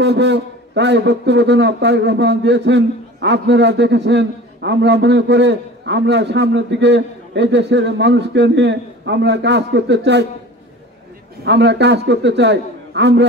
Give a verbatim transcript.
তাই বক্তব্য জনাব তারেক রহমান দিয়েছেন, আপনারা দেখেছেন। আমরা মনে করে আমরা সামনের দিকে এই দেশের মানুষকে নিয়ে আমরা কাজ করতে চাই আমরা কাজ করতে চাই আমরা